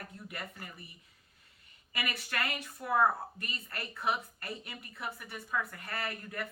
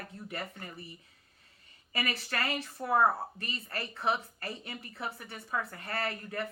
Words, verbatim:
You definitely, in exchange for these eight cups, eight empty cups that this person had, you definitely